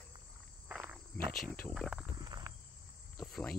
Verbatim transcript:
matching tool, but the flame